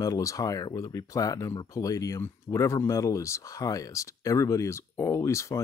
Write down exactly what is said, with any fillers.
metal is higher, whether it be platinum or palladium, whatever metal is highest, everybody is always finding